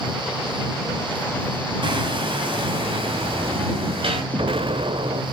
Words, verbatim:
(no speech)